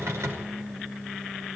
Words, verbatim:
(no speech)